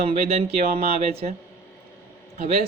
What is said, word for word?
સંવેદન કહેવામાં આવે છે. હવે